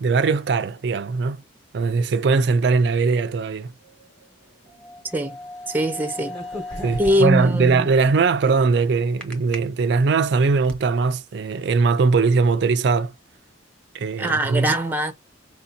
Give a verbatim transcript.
de barrios caros, digamos, ¿no? Donde se pueden sentar en la vereda todavía. Sí, sí, sí, sí. Sí. Y Bueno, de, la- mm, de las nuevas, perdón, de, que- de, de las nuevas a mí me gusta más eh, El mató a un policía motorizado. Eh, ah, gran, ma-